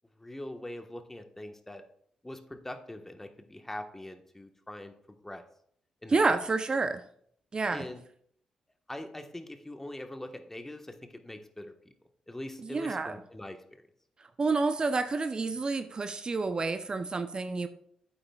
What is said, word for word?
real way of looking at things that was productive and I could be happy in to try and progress in the Yeah, for future. sure. Yeah. And I I think if you only ever look at negatives, I think it makes bitter people, at least at least from Yeah. in my experience. Well, and also that could have easily pushed you away from something you